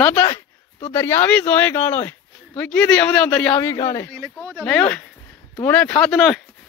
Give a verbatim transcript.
दादा तू दरियावी सोए गालो तू की दी आमदे दरियावी गाले नहीं तूने खाद ना